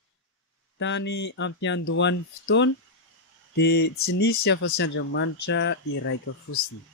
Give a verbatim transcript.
Tany ampiandohan'ny fotoana dia tsy nisy afa-tsy Andriamanitra iraika fotsiny.